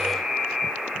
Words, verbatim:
(no speech)